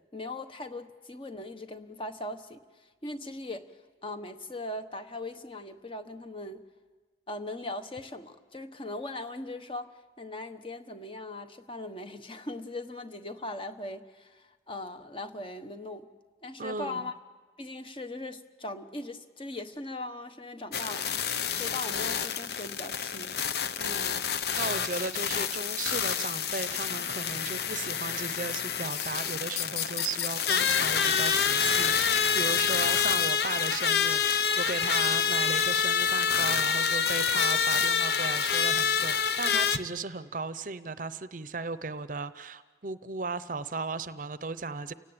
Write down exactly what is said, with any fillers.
没有太多机会能一直给他们发消息，因为其实也啊、呃、每次打开微信啊，也不知道跟他们呃能聊些什么，就是可能问来问去，就是说奶奶你今天怎么样啊，吃饭了没，这样子就这么几句话来回呃来回的弄。但是爸爸妈妈毕竟是就是长一直就是也算在爸爸妈妈身边长大了，所以爸爸妈妈是跟随比较亲。嗯，那我觉得就是中式的长辈，他们可能就不喜欢直接去表达，有的时候就需要观察比较仔细。比如说像我爸的生日，我给他买了一个生日蛋糕，然后就被他打电话过来说了很久，但他其实是很高兴的，他私底下又给我的姑姑啊、嫂嫂啊什么的都讲了这